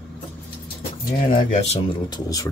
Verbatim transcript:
And I've got some little tools for